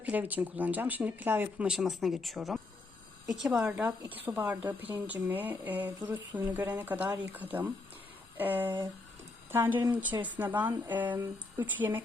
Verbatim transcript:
Pilav için kullanacağım. Şimdi pilav yapım aşamasına geçiyorum. iki bardak, iki su bardağı pirincimi e, duru suyunu görene kadar yıkadım. E, tenceremin içerisine ben e, üç yemek